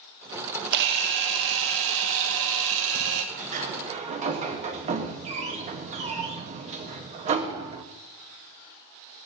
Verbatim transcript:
(no speech)